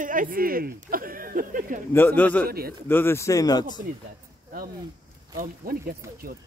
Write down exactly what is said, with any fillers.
I see it. No, those are those are shea nuts. How often is that? Um, um, when it gets matured,